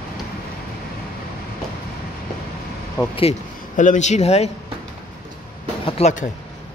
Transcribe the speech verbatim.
اوكي هلا بنشيل هاي، حط لك هاي.